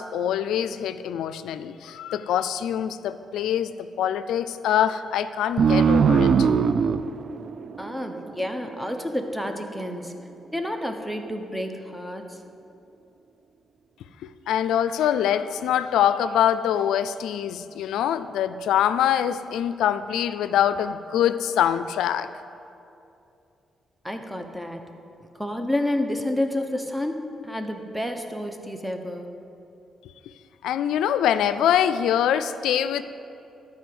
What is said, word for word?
always hit emotionally. The costumes, the plays, the politics, uh, I can't get over it. Ah, yeah, also the tragic ends. They're not afraid to break hearts. And also, let's not talk about the O S Ts. You know, the drama is incomplete without a good soundtrack. I got that. Goblin and Descendants of the Sun had the best O S Ts ever. And you know, whenever I hear Stay With